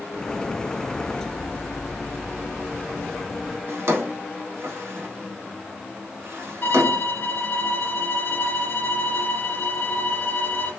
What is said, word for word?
(no speech)